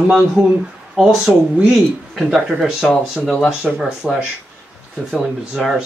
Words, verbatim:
among whom also we conducted ourselves in the lust of our flesh, fulfilling desires